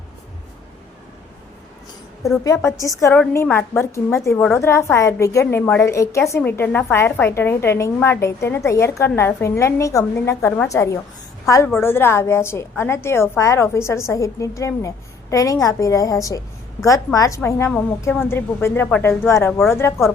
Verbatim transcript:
રૂપિયા પચીસ કરોડની માતબર કિંમતે વડોદરા ફાયર બ્રિગેડને મળેલ એક્યાસી મીટરના ફાયર ફાઇટરની ટ્રેનિંગ માટે તેને તૈયાર કરનાર ફિનલેન્ડની કંપનીના કર્મચારીઓ હાલ વડોદરા આવ્યા છે અને તેઓ ફાયર ઓફિસર સહિતની ટીમને ટ્રેનિંગ આપી રહ્યા છે. ગત માર્ચ મહિનામાં મુખ્યમંત્રી ભૂપેન્દ્ર પટેલ દ્વારા વડોદરા